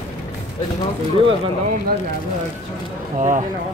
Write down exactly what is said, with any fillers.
水流问问，等我们那天不是。啊。